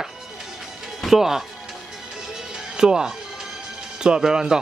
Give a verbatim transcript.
坐好，坐好，坐好，不要乱动。